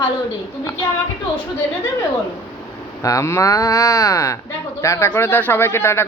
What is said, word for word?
ভালো নেই, তুমি কি আমাকে একটু ওষুধ এনে দেবে বলো? আম্মা টাটা করে দাও সবাইকে, টাটা।